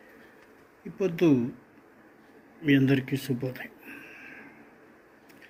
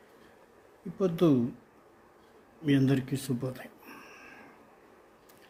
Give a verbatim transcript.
ఈ పొద్దు మీ అందరికీ శుభోదయం.